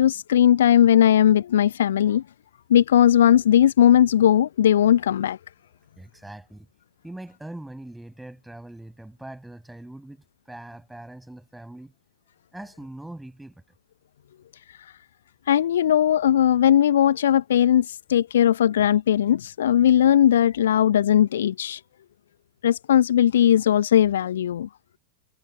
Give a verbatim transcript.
use screen time when I am with my family because once these moments go, they won't come back. Exactly. We might earn money later, travel later, but the childhood with pa- parents and the family has no replay button. And you know, uh, when we watch our parents take care of our grandparents, uh, we learn that love doesn't age. Responsibility is also a value.